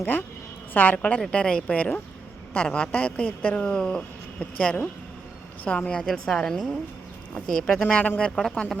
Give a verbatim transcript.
ఇంకా సార్ కూడా రిటైర్ అయిపోయారు. తర్వాత ఒక ఇద్దరు వచ్చారు, స్వామియాజుల సార్ అని, జయప్రద మేడం గారు కూడా కొంతమంది